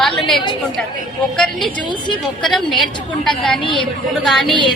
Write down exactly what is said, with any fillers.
వాళ్ళు నేర్చుకుంటారు. ఒకరిని చూసి ఒకరం నేర్చుకుంటాం కానీ ఎప్పుడు కానీ